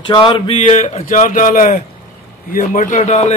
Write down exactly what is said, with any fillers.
अचार भी है, अचार डाला है, ये मटर डाले